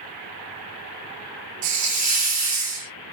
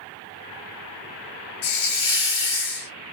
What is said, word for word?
(no speech)